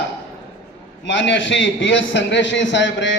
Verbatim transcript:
ಮಾನ್ಯ Shri B S ಸಂಗ್ರೇಶಿ ಸಾಹೇಬ್ರೆ,